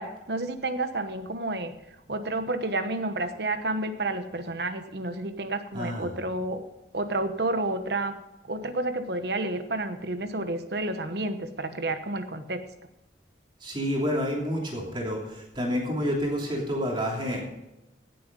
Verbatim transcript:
No sé si tengas también como de otro, porque ya me nombraste a Campbell para los personajes y no sé si tengas como de Ah, otro, otro autor o otra, otra cosa que podría leer para nutrirme sobre esto de los ambientes, para crear como el contexto. sí, bueno, hay muchos, pero también como yo tengo cierto bagaje